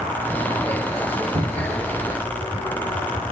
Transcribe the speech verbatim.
(no speech)